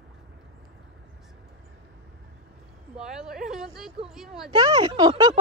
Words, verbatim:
বড় বড়ের মতোই খুবই মজা।